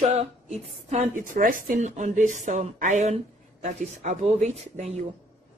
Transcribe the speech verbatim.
sure it's stand it's resting on this um, iron that is above it. Then you